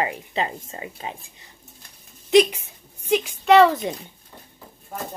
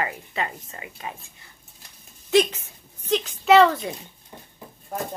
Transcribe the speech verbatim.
Sorry, sorry, sorry, guys. Six, six thousand.